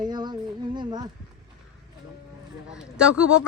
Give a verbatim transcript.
เจ้าคือบ่